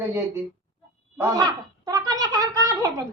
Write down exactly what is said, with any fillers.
जैती तोरा कने के हम कहां भेज देली